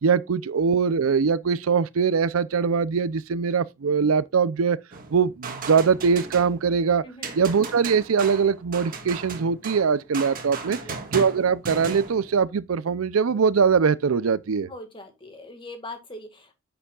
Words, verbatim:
या कुछ और अ, या कोई सॉफ्टवेयर ऐसा चढ़वा दिया जिससे मेरा फ लैपटॉप जो है वो ज़्यादा तेज़ काम करेगा या बहुत सारी ऐसी अलग-अलग मॉडिफ़िकेशंस होती है आजकल लैपटॉप में, जो अगर आप करा लें तो उससे आपकी परफ़ॉर्मेंस जो है वो बहुत ज़्यादा बेहतर हो जाती है। हो जाती है, ये बात सही है।